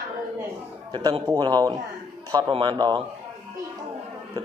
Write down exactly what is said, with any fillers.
จะตั้งปูเราทอดประมาณดอง